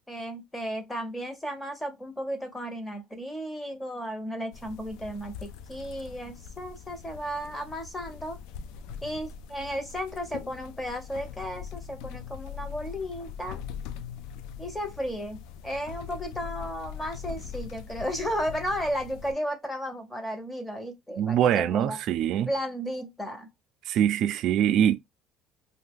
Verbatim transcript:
Este, también se amasa un poquito con harina de trigo, algunos le echan un poquito de mantequilla, se, se, se va amasando y en el centro se pone un pedazo de queso, se pone como una bolita y se fríe. Es un poquito más sencillo, creo yo. Bueno, la yuca lleva trabajo para hervirlo, ¿viste? Para que quede como Bueno, más sí, blandita. sí, sí, sí.